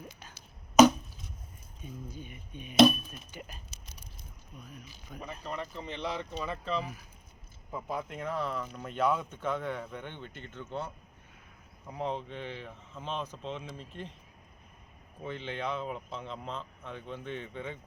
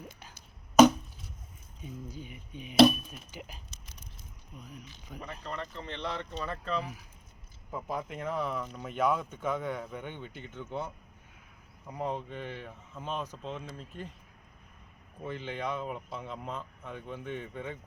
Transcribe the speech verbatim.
அஞ்சு ஏழு எட்டு வணக்கம் வணக்கம் எல்லாருக்கும் வணக்கம். இப்போ பார்த்தீங்கன்னா நம்ம யாகத்துக்காக விறகு வெட்டிக்கிட்டு இருக்கோம். அம்மாவுக்கு அமாவாசை பௌர்ணமிக்கு கோயிலில் யாகம் வளர்ப்பாங்க அம்மா. அதுக்கு வந்து விறகு